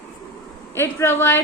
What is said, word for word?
It provides